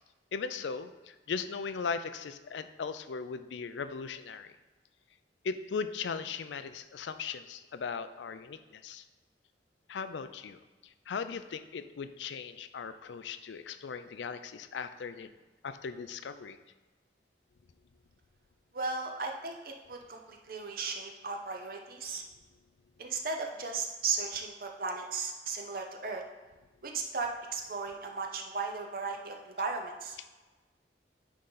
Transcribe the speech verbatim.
Even so, just knowing life exists and elsewhere would be revolutionary. It would challenge humanity's assumptions about our uniqueness. How about you? How do you think it would change our approach to exploring the galaxies after the after the discovery? Well, I think it would completely reshape our priorities. Instead of just searching for planets similar to Earth, we'd start exploring a much wider variety of environments.